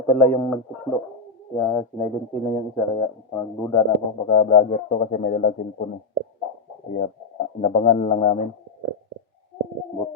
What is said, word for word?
pala yung nagtutlo. Kaya sinilent ko na yung isa. Kaya nagduda na ako. Baka vlogger to kasi may dalang cellphone eh. Kaya inabangan lang namin.